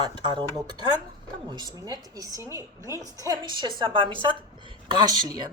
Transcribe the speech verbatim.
ტაროლოგთან და მოისმინეთ ისინი, ვინც თემის შესაბამისად გაშლიან